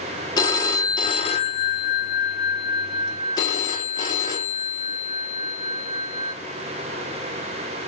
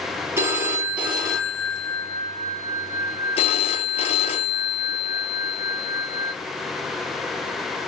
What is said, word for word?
(no speech)